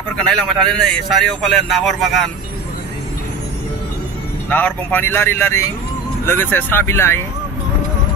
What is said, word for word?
नायलांबाय थादों सारिय'फाले नाहर बागान नाहर दंफांनि लारि लारि लोगोसे साहा बिलाइ